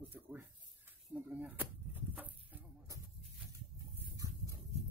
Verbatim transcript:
Вот такой, например.